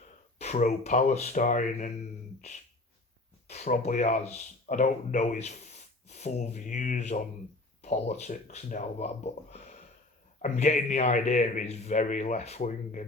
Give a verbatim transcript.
pro-Palestine and probably has, I don't know his f- full views on politics and all that, but I'm getting the idea he's very left-wing.